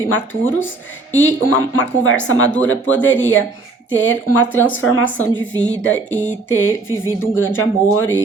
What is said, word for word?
imaturos, e uma, uma conversa madura poderia ter uma transformação de vida e ter vivido um grande amor e